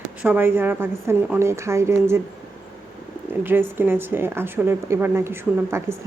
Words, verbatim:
সবাই যারা পাকিস্তানি অনেক হাই রেঞ্জের ড্রেস কিনেছে, আসলে এবার নাকি শুনলাম পাকিস্তান